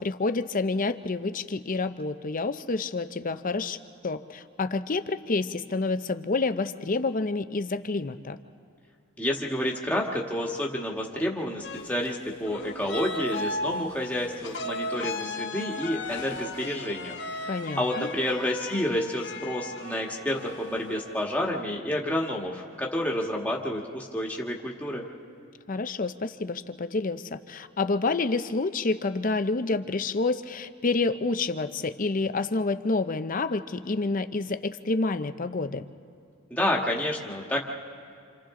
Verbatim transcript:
Приходится менять привычки и работу. Я услышала тебя, хорошо. А какие профессии становятся более востребованными из-за климата? Если говорить кратко, то особенно востребованы специалисты по экологии, лесному хозяйству, мониторингу среды и энергосбережению. А вот, Понятно. например, в России растет спрос на экспертов по борьбе с пожарами и агрономов, которые разрабатывают устойчивые культуры. Хорошо, спасибо, что поделился. А бывали ли случаи, когда людям пришлось переучиваться или основывать новые навыки именно из-за экстремальной погоды? Да, конечно, так